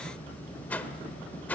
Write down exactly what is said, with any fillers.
(no speech)